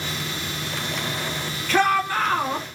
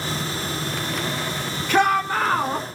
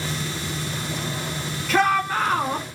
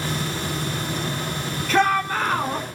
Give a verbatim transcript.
(no speech)